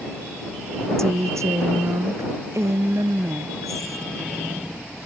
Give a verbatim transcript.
D J Monk in the mix.